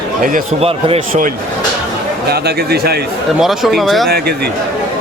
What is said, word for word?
এই যে super fresh শোল আধা কেজি সাইজ মরা শোল না ভাইয়া কেজি